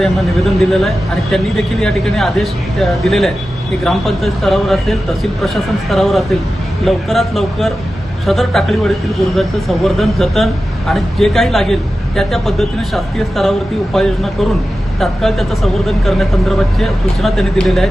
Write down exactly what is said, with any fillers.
यांना निवेदन दिलेलं आहे आणि त्यांनी देखील या ठिकाणी आदेश दिलेले आहेत की ग्रामपंचायत स्तरावर असेल, तहसील प्रशासन स्तरावर असेल, लवकरात लवकर सदर टाकळीवाडीतील गुरुजांचं संवर्धन, जतन आणि जे काही लागेल त्या त्या पद्धतीने शासकीय स्तरावरती उपाययोजना करून तात्काळ त्याचं संवर्धन करण्यासंदर्भातच्या सूचना त्यांनी दिलेल्या आहेत.